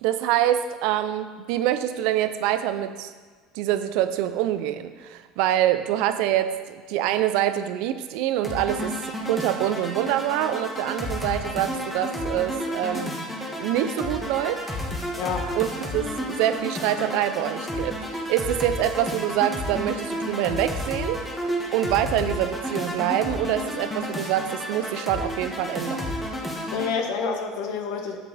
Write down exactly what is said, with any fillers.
Das heißt, ähm, wie möchtest du denn jetzt weiter mit dieser Situation umgehen? Weil du hast ja jetzt die eine Seite, du liebst ihn und alles ist kunterbunt und wunderbar, und auf der anderen Seite sagst du, dass es ähm, nicht so gut läuft, ja, und es sehr viel Streiterei bei euch gibt. Ist es jetzt etwas, wo du sagst, dann möchtest du drüber hinwegsehen und weiter in dieser Beziehung bleiben, oder ist es etwas, wo du sagst, das muss sich schon auf jeden Fall ändern? Nee, ich denke, das wird sich nicht so richtig